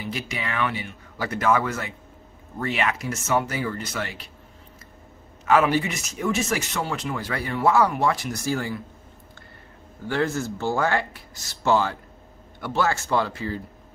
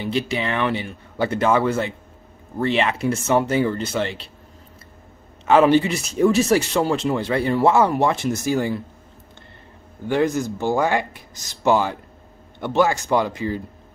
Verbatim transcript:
and get down, and like the dog was like reacting to something, or just like, I don't know, you could just, it was just like so much noise, right? And while I'm watching the ceiling, there's this black spot, a black spot appeared